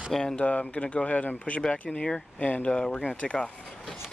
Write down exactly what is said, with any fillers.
And uh, I'm going to go ahead and push it back in here, and uh, we're going to take off.